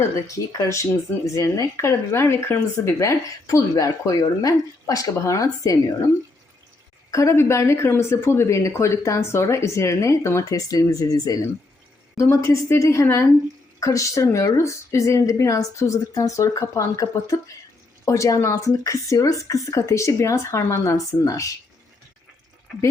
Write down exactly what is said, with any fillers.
Buradaki karışımımızın üzerine karabiber ve kırmızı biber, pul biber koyuyorum ben. Başka baharat sevmiyorum. Karabiber ve kırmızı pul biberini koyduktan sonra üzerine domateslerimizi dizelim. Domatesleri hemen karıştırmıyoruz. Üzerinde biraz tuzladıktan sonra kapağını kapatıp ocağın altını kısıyoruz. Kısık ateşte biraz harmanlansınlar.